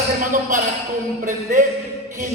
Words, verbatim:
hermanos, para comprender que